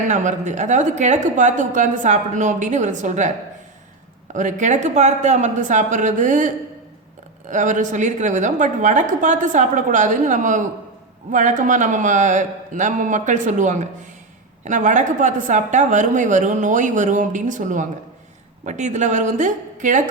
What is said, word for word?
அமர்ந்து, அதாவது கிழக்கு பார்த்து உட்கார்ந்து சாப்பிடணும் அப்படின்னு இவர் சொல்கிறார். அவர் கிழக்கு பார்த்து அமர்ந்து சாப்பிட்றது அவர் சொல்லியிருக்கிற விதம். பட் வடக்கு பார்த்து சாப்பிடக்கூடாதுன்னு நம்ம வழக்கமாக நம்ம ம நம்ம மக்கள் சொல்லுவாங்க. ஏன்னா வடக்கு பார்த்து சாப்பிட்டா வறுமை வரும், நோய் வரும் அப்படின்னு சொல்லுவாங்க. பட் இதில் அவர் வந்து கிழக்கு